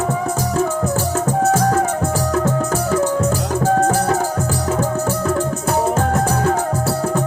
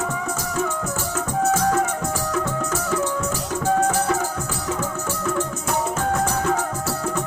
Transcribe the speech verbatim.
(no speech)